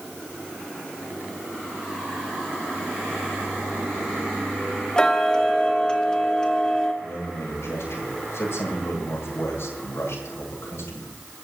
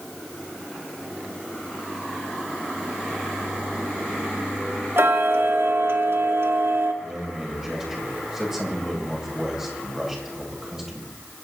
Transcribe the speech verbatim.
Said something a little northwest and rushed to help a customer.